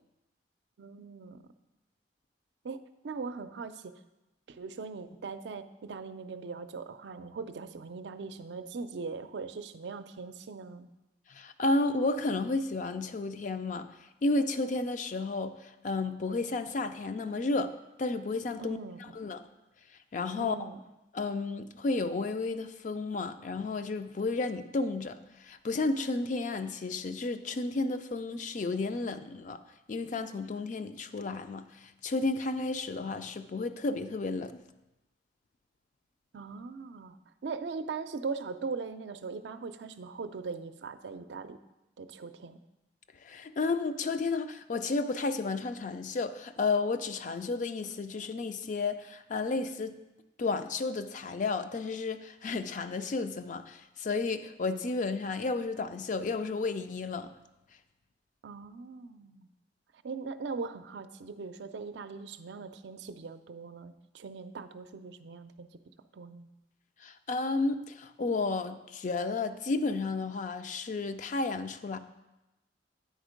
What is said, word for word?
嗯，哎，那我很好奇，比如说你待在意大利那边比较久的话，你会比较喜欢意大利什么季节或者是什么样天气呢？嗯，我可能会喜欢秋天嘛，因为秋天的时候，嗯，不会像夏天那么热，但是不会像冬天那么嗯冷，然后，嗯嗯，会有微微的风嘛，然后就是不会让你冻着，不像春天啊，其实就是春天的风是有点冷了，因为刚从冬天里出来嘛，秋天刚开始的话是不会特别特别冷。哦，那那一般是多少度嘞？那个时候一般会穿什么厚度的衣服啊？在意大利的秋天？嗯，秋天的话，我其实不太喜欢穿长袖。呃，我指长袖的意思就是那些呃类似短袖的材料，但是是很长的袖子嘛。所以我基本上要不是短袖，要不是卫衣了。哦，哎，那那我很好奇，就比如说在意大利是什么样的天气比较多呢？全年大多数是什么样的天气比较多呢？嗯，我觉得基本上的话是太阳出来。